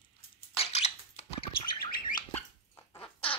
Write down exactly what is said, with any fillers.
(no speech)